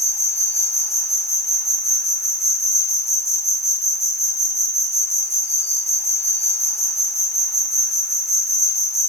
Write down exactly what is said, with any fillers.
(no speech)